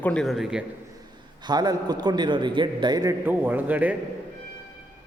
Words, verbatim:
ಕುತ್ಕೊಂಡಿರೋರಿಗೆ ಹಾಲಲ್ಲಿ ಕುತ್ಕೊಂಡಿರೋರಿಗೆ ಡೈರೆಕ್ಟು ಒಳಗಡೆ